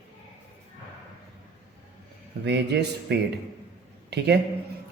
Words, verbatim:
Wages paid, ठीक है।